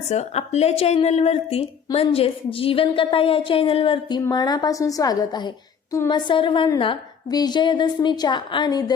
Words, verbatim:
आपल्या चॅनलवरती म्हणजेच जीवनकथा या चॅनलवरती मनापासून स्वागत आहे। तुम्हा सर्वांना विजयादशमीच्या आणि